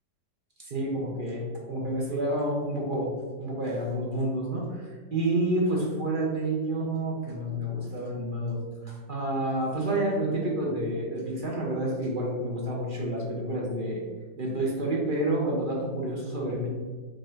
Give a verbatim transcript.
Sí, como que, como que mezclaba un poco, un poco de ambos mundos, ¿no? Y pues fuera de ello, ¿qué más me gustaba animado? Ah, pues vaya, lo típico de, de Pixar, la verdad es que igual me gustaban mucho las películas de, de Toy Story, pero como dato curioso sobre mí,